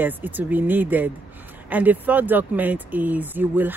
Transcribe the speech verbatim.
Yes, it will be needed. And the fourth document is you will